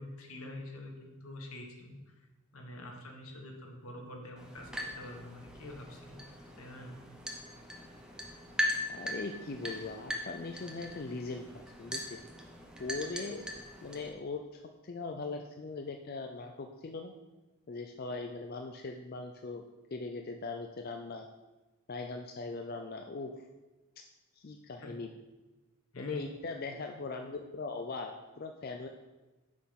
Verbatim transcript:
Thriller হিসেবে কিন্তু সেই ছিল। মানে আফরান নিশো যে তোর বড় পর্দায় এমন কাজ করতে পারবে মানে কে ভাবছিল, তাই না? আরে কি বলবো, আফরান নিশো যে একটা লিজেন্ড বুঝছিস, ওরে মানে ওর সব থেকে আমার ভালো লাগছিল ওই যে একটা নাটক ছিল না, যে সবাই মানে মানুষের মাংস কেটে কেটে তার হচ্ছে রান্না, রায়হান সাহেবের রান্না, উফ কি কাহিনী! মানে হুম। এইটা দেখার পর আমি তো পুরো অবাক, পুরো ফ্যান হয়ে